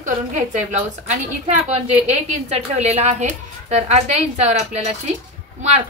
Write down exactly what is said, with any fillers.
करून घ्यायचंय ब्लाऊज आणि इथे आपण जे एक इंच ठेवलेला आहे तर अर्ध्या इंचावर आपल्याला अशी मार्क